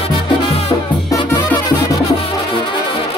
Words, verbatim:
(no speech)